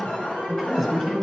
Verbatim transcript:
As we came